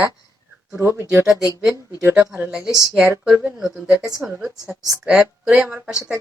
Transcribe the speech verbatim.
পুরো ভিডিওটা দেখবেন। ভিডিওটা ভালো লাগলে শেয়ার করবেন। নতুনদের কাছে অনুরোধ সাবস্ক্রাইব করে আমার পাশে থাকবেন।